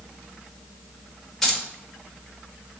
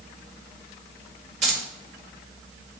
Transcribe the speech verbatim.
(no speech)